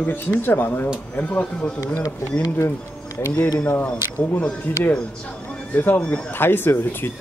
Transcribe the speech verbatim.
이게 진짜 많아요. 앰프 같은 것도 우리나라 보기 힘든 엔젤이나 보그너, 디젤, 메사부기 다 있어요. 저 뒤